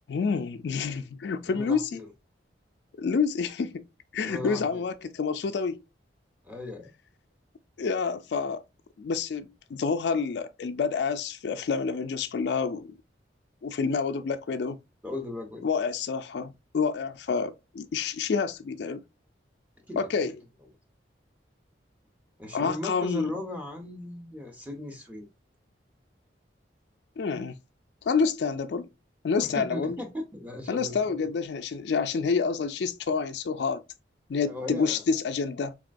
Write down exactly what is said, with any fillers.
امم فيلم لوسي. مغفل. لوسي. لوسي عمل اه. ماركت كان مبسوط قوي. ايوه. يا ف بس ظهورها ال- الباد اس في افلام الافنجرز كلها و- وفيلمها برضه بلاك ويدو بقول ده بقى كويس. رائع الصراحه، رائع. ف شي هاز تو بي ذير. اكيد هتخش اوكي. الأول. ماشي، رقم المركز الرابع عندي سيدني سويت. understandable understandable لا انا شاطر استوعب جدا. قد إيه عشان عشان عشان هي اصلا she's trying so hard ان هي هو تبوش هي this agenda.